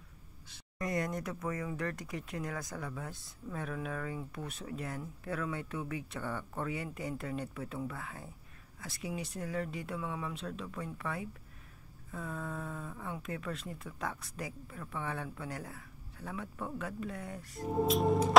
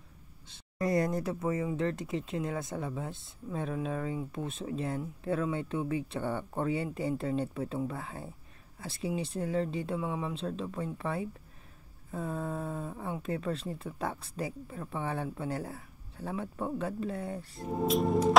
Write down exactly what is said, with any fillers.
So, ayan, ito po yung dirty kitchen nila sa labas. Meron na ring puso dyan. Pero may tubig tsaka kuryente, internet po itong bahay. Asking ni seller dito mga ma'am sir, two point five. Uh, ang papers nito tax deck. Pero pangalan po nila. Salamat po. God bless.